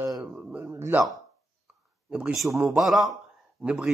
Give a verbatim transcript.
لا نبغي نشوف مباراة، نبغي